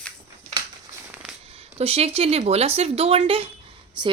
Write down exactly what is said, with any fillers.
तो शेख चिल्ली बोला सिर्फ दो अंडे।